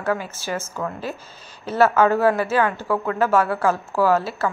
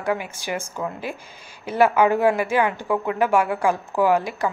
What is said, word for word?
బాగా మిక్స్ చేసుకోండి. ఇలా అడుగు అనేది అంటుకోకుండా బాగా కలుపుకోవాలి.